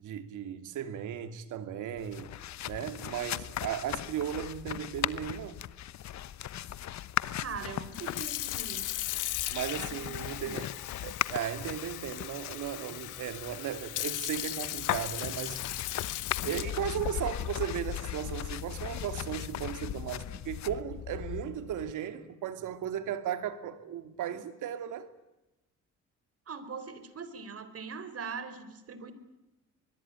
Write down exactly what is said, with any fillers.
de, de sementes também, né? Mas a, as crioulas não tem tempero nenhum. Cara, eu não entendi. Mas assim, entendeu? Ah, entendo, entendo. Não, não, não, é, não, né? Eu sei que é complicado, né? Mas. E, e qual a solução que você vê nessa situação assim? Quais são as ações que podem ser tomadas? Porque como é muito transgênico, pode ser uma coisa que ataca o país inteiro, né? Não, tipo assim, ela tem as áreas de distribuição